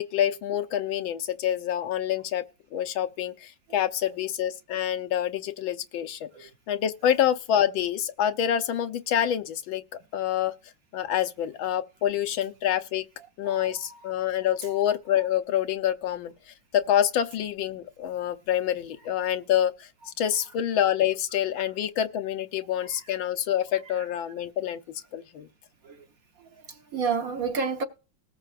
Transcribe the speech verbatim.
make life more convenient, such as uh, online shop, uh, shopping, cab services, and uh, digital education. And despite of uh, these, uh, there are some of the challenges like uh, uh, as well. Uh, pollution, traffic, noise, uh, and also overcrowding are common. The cost of living, uh, primarily, uh, and the stressful uh, lifestyle and weaker community bonds can also affect our uh, mental and physical health. Yeah, we can talk